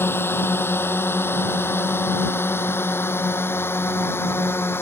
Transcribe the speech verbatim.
(no speech)